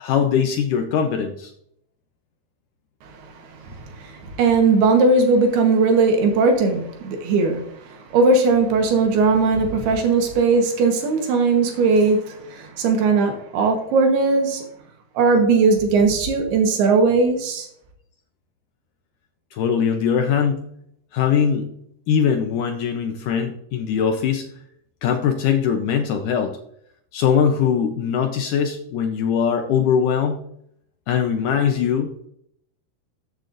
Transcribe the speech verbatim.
how they see your competence. And boundaries will become really important here. Oversharing personal drama in a professional space can sometimes create some kind of awkwardness or be used against you in subtle ways. Totally. On the other hand, having even one genuine friend in the office can protect your mental health. Someone who notices when you are overwhelmed and reminds you